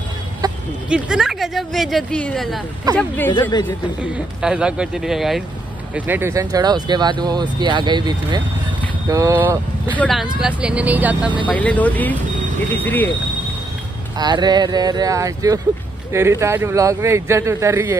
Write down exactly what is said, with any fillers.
कितना गजब बेइज्जती है, गजब बेइज्जती। ऐसा कुछ नहीं है गाइस, इसने ट्यूशन छोड़ा उसके बाद वो उसकी आ गई बीच में, तो उसको डांस क्लास लेने नहीं जाता मैं। पहले दो थी, ये तीसरी है। अरे रे रे आशु, तेरी तो आज व्लॉग में इज्जत उतर रही है।